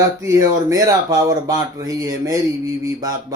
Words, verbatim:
करती है और मेरा पावर बांट रही है मेरी बीवी बात